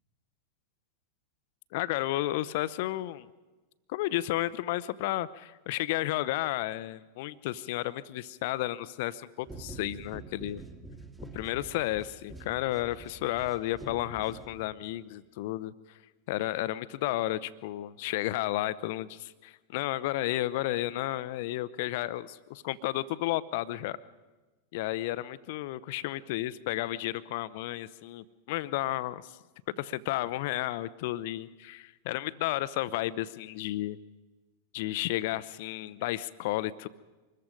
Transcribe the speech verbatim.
Ah, cara, o, o C S eu. Como eu disse, eu entro mais só pra. Eu cheguei a jogar é, muito assim, eu era muito viciado, era no C S um ponto seis, né? Aquele. O primeiro C S. Cara, eu era fissurado, ia pra Lan House com os amigos e tudo. Era, era muito da hora, tipo, chegar lá e todo mundo disse: Não, agora é eu, agora é eu, não, é eu, que já. Os, os computadores tudo lotados já. E aí era muito, eu curtia muito isso, pegava dinheiro com a mãe, assim, mãe, me dá uns cinquenta centavos, um real e tudo. E era muito da hora essa vibe, assim, de, de chegar, assim, da escola e tudo.